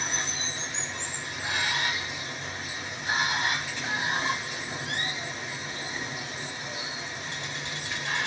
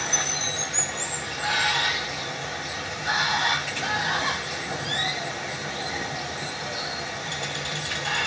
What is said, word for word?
(no speech)